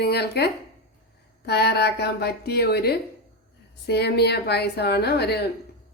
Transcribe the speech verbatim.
നിങ്ങൾക്ക് തയ്യാറാക്കാൻ പറ്റിയ ഒരു സേമിയ പായസമാണ്. ഒരു